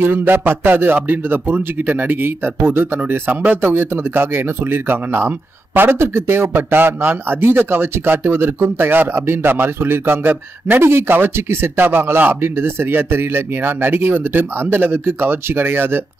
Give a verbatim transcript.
இருந்தா பத்தாது அப்படின்றத புரிஞ்சுக்கிட்ட நடிகை தற்போது தன்னுடைய சம்பளத்தை உயர்த்தினதுக்காக என்ன சொல்லியிருக்காங்கன்னா, படத்திற்கு தேவைப்பட்டா நான் அதீத கவர்ச்சி காட்டுவதற்கும் தயார் அப்படின்ற மாதிரி சொல்லியிருக்காங்க. நடிகை கவர்ச்சிக்கு செட் ஆவாங்களா அப்படின்றது சரியா தெரியல. ஏன்னா நடிகை வந்துட்டு அந்த அளவுக்கு கவர்ச்சி கிடையாது.